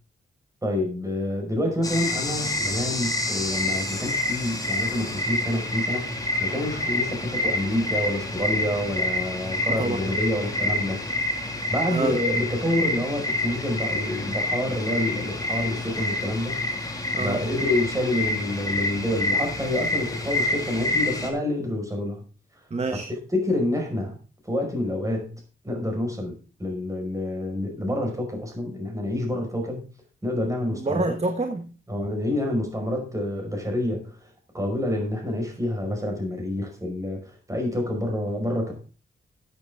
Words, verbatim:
طيب آآ دلوقتي مثلًا أنا زمان آآ لمّا ما كانش في يعني مثلًا من خمسمية سَنة، ستمية سَنة ما كانش لسه اكتشفوا أمريكا ولا أستراليا ولا آه القارة طبعًا. الجنوبية ولا الكلام ده. بعد آه. بالتطور اللي هو التكنولوجيا الب البحار اللي هو ال البحار والسفن والكلام ده، بقى آه. قدروا يوصلوا لل للدول دي، حتى هي أصلًا الاتصال بالصوت كان واطي بس على الأقل قدروا يوصلوا لها. طب ماشي. تفتكر إن إحنا في وقت من الأوقات نقدر نوصل لل ل لبرّه الكوكب أصلًا، إن إحنا نعيش برّه الكوكب، نقدر نعمل برّه مستعمرات الكوكب؟ آه، نيجي نعمل مستعمرات بشرية قابلة لإن إحنا نعيش فيها مثلًا في المريخ في ال في أي كوكب برّه برّه ك